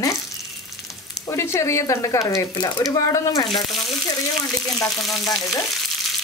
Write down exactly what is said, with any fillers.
ഒരു ചെറിയ തണ്ട് കറിവേപ്പില, ഒരുപാടൊന്നും വേണ്ട കേട്ടോ, നമ്മൾ ചെറിയ വണ്ടിക്ക് ഉണ്ടാക്കുന്നതുകൊണ്ടാണിത്.